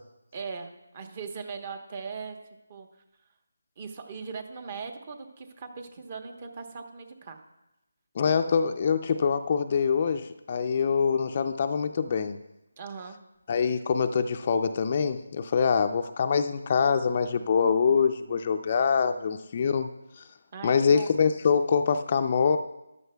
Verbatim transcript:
É, às vezes é melhor até, tipo, ir, só- ir direto no médico do que ficar pesquisando e tentar se automedicar. É, eu tô eu, tipo, eu acordei hoje, aí eu já não estava muito bem. Aham. Aí, como eu tô de folga também, eu falei: "Ah, vou ficar mais em casa, mais de boa hoje, vou jogar, ver um filme". Ah, é Mas aí bom. começou o corpo a ficar mole,